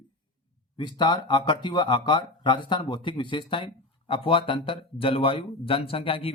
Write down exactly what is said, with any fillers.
विस्तार, आकृति व आकार, राजस्थान भौतिक विशेषताएं, अफवाह तंत्र, जलवायु, जनसंख्या की